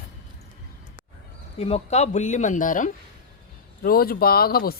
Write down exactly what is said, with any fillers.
ఈ మొక్క బుల్లి మందారం రోజు బాగా వస్తుంది.